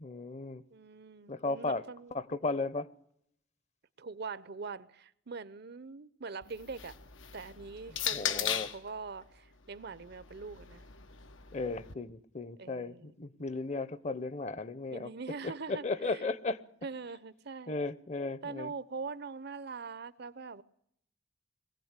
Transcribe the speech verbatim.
อืมอืมแล้วเขาฝากอืมมันฝากทุกวันเลยเปล่าทุกวันทุกวันเหมือนเหมือนรับเลี้ยงเด็กอะแต่อันนี้คนโส่วนใหญ่เขาอ้ก็เลี้ยงหมาเลี้ยงแมวเป็นลูกอะนะเออจริงจริงเอใช่ อ millennial ทุกคนเลี้ยงหมาเลี้ยงแมว มินิเนี่ยเออใช่เออเออสเออนุกเพราะว่าน้องน่ารักแล้วแบบ